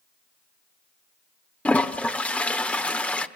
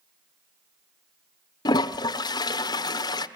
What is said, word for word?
(no speech)